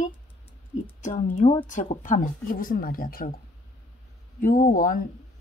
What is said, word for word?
이 점 이오 제곱하면 이게 무슨 말이야 결국 요 원